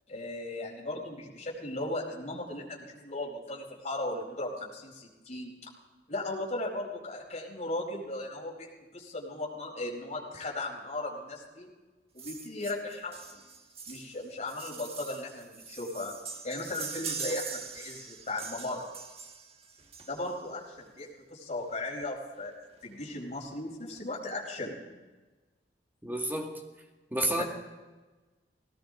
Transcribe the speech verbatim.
آه يعني برضه مش بشكل اللي هو النمط اللي احنا بنشوفه اللي هو البلطجي في الحاره واللي بيضرب خمسين ستين. لا هو طلع برضه كانه راجل، يعني هو بيحكي قصه ان هو ان هو اتخدع من اقرب الناس ليه وبيبتدي يراجع حقه، مش مش اعمال البلطجه اللي احنا بنشوفها. يعني مثلا فيلم زي احمد عز بتاع الممر ده برضه اكشن، بيحكي قصه واقعيه في في الجيش المصري وفي نفس الوقت اكشن. بالظبط. بس انا